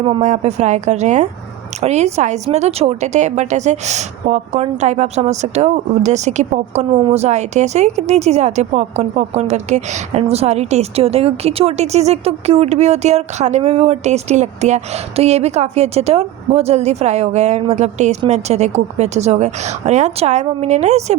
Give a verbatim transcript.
मम्मा यहाँ पे फ्राई कर रहे हैं और ये साइज़ में तो छोटे थे बट ऐसे पॉपकॉर्न टाइप आप समझ सकते हो, जैसे कि पॉपकॉर्न मोमोज आए थे, ऐसे कितनी चीज़ें आती है पॉपकॉर्न पॉपकॉर्न करके एंड वो सारी टेस्टी होती है क्योंकि छोटी चीज़ें एक तो क्यूट भी होती है और खाने में भी बहुत टेस्टी लगती है। तो ये भी काफ़ी अच्छे थे और बहुत जल्दी फ्राई हो गए, मतलब टेस्ट में अच्छे थे, कुक भी अच्छे से हो गए। और यहाँ चाय मम्मी ने ना ऐसे